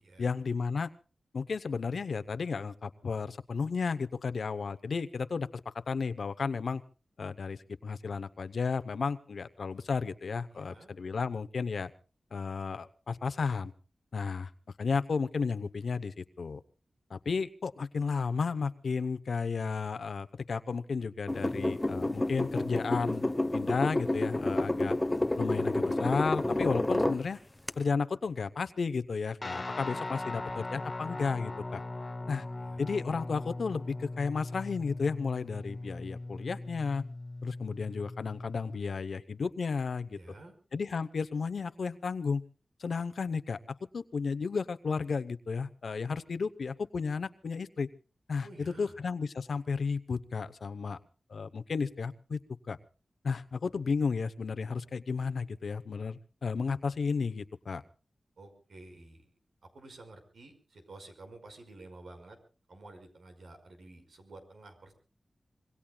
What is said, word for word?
Iya. Yang di mana mungkin sebenarnya ya tadi nggak nge-cover sepenuhnya gitu Kak di awal. Jadi kita tuh udah kesepakatan nih bahwa kan memang, eee, dari segi penghasilan aku aja memang nggak terlalu besar gitu ya, eee, bisa Iya. dibilang mungkin ya, eee, pas-pasan. Nah, makanya aku mungkin menyanggupinya di situ. Tapi kok makin lama makin kayak, eee, ketika aku mungkin juga dari, eee, mungkin kerjaan pindah gitu ya, eee, agak lumayan agak besar, tapi walaupun sebenarnya kerjaan aku tuh nggak pasti gitu ya, Kak, apakah besok masih dapat kerjaan apa enggak gitu, Kak. Nah, jadi orang tua aku tuh lebih ke kayak masrahin gitu ya, mulai dari biaya kuliahnya, terus kemudian juga kadang-kadang biaya hidupnya gitu. Iya. Jadi hampir semuanya aku yang tanggung. Sedangkan nih, Kak, aku tuh punya juga Kak keluarga gitu ya, eee, yang harus dihidupi, aku punya anak, punya istri. Nah, Oh itu tuh ya? kadang bisa sampai ribut, Kak, sama, eee, mungkin istri aku itu, Kak. Nah, aku tuh bingung ya sebenarnya harus kayak gimana gitu ya bener, eee, mengatasi ini gitu, Kak. Oke, aku bisa ngerti situasi kamu pasti dilema banget. Kamu ada di tengah ja ada di sebuah tengah pers